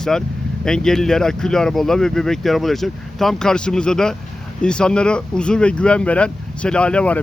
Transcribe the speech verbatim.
Engelliler, akülü arabalar ve bebekli arabalar için. Tam karşımızda da insanlara huzur ve güven veren Selale var.